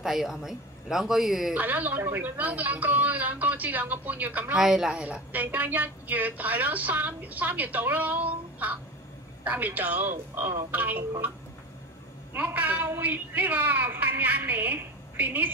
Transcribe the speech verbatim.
大約係咪？兩個月。係啦，兩個月啦，兩個兩個至兩個半月咁咯。係啦係啦。嚟緊一月係咯，三三月到咯嚇。三月到，哦。係。我教呢個訓練你 finish。